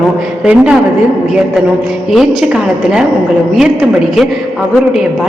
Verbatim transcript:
ரெண்டாவது உயர்த்தணும். ஏற்ற காலத்துல உங்களை உயர்த்தும்படிக்கு அவருடைய